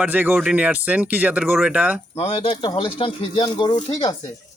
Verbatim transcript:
আর যে গরুটি নিয়ে আসছেন কি জাতের গরু এটা? মানে এটা একটা হলস্টাইন ফ্রিজিয়ান গরু, ঠিক আছে।